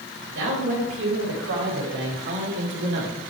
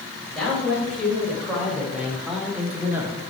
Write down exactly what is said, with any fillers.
Down went Pew with a cry that rang high into the night.